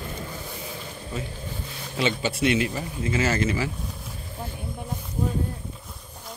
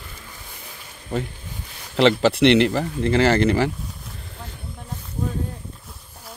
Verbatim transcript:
Oy, kalagpat nini ba? Hindi ka nangagini man?